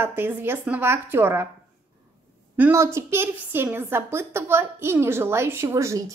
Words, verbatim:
известного актера, но теперь всеми забытого и не желающего жить.